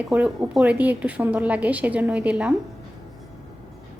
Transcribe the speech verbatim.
করে উপরে দিয়ে একটু সুন্দর লাগে, সেজন্যই দিলাম।